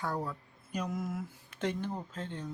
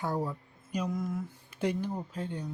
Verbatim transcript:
ថាវត្តខ្ញុំទិញហ្នឹងប្រភេទ